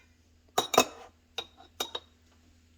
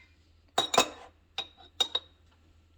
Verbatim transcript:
(no speech)